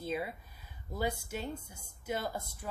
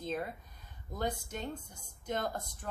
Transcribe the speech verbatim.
year. Listings, still a strong